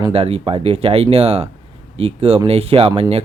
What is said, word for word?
daripada China. Jika Malaysia